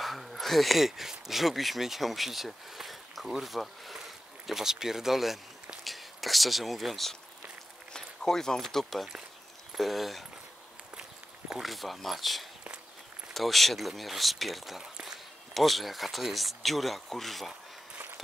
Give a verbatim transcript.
Lubisz mnie, nie musicie. Kurwa. Ja was pierdolę. Tak szczerze mówiąc. Chuj wam w dupę. Yy, kurwa mać. To osiedle mnie rozpierdala. Boże, jaka to jest dziura, kurwa.